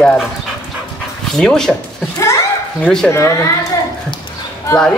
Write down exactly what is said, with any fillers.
Milcha? Milcha não, né? Lari?